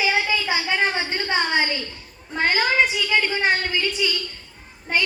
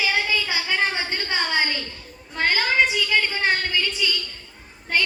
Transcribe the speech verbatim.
దేవత ఈ కంకణ బద్దులు కావాలి. మనలో ఉన్న చీకటి గుణాలను విడిచి